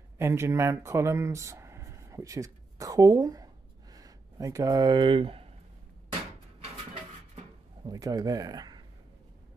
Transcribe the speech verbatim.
engine mount columns, which is cool. They go, well, they go there.